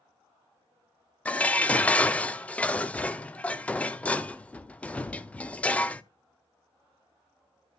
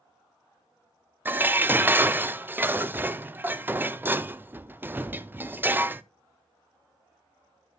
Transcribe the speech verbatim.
(no speech)